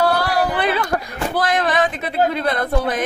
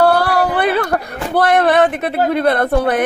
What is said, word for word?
Oh my god, boy, I'm going to go to the